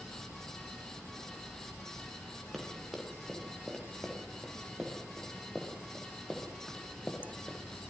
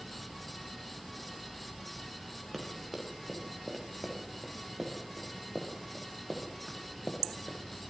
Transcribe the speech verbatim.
(no speech)